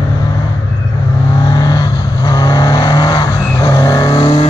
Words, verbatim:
(no speech)